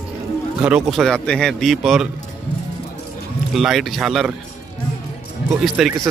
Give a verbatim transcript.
घरों को सजाते हैं, दीप और लाइट झालर को इस तरीके से